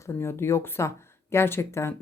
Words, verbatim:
saklanıyordu. Yoksa gerçekten